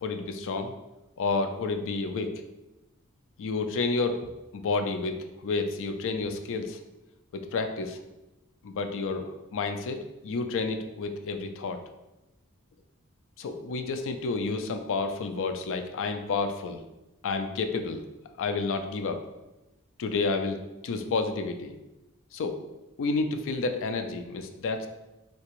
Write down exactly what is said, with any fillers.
Would it be strong or would it be weak? You train your body with weights, you train your skills with practice, but your mindset, you train it with every thought. So we just need to use some powerful words like I am powerful, I am capable, I will not give up. Today I will choose positivity. So we need to feel that energy. Means that's